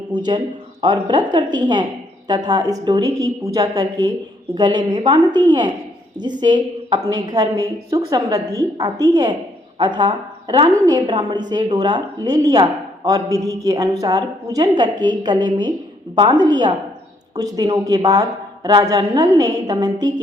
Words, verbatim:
पूजन और व्रत करती हैं तथा इस डोरी की पूजा करके गले में बांधती हैं, जिससे अपने घर में सुख समृद्धि आती है। अतः रानी ने ब्राह्मणी से डोरा ले लिया और विधि के अनुसार पूजन करके गले में बांध लिया। कुछ दिनों के बाद राजा नल ने दमयंती